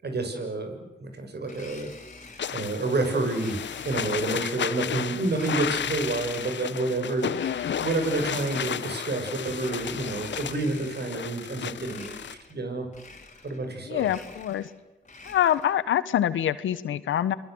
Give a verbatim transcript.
I guess, uh, what am I trying to say, like a a a referee in a way to make sure nothing nothing gets haywire, but that whatever whatever they're trying to discuss, whatever, you know, agreement they're trying to reach ends up getting reached, you know? What about yourself? Yeah, of course. Um, I, I tend to be a peacemaker. I'm not